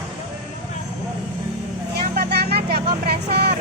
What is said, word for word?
Yang pertama ada kompresor,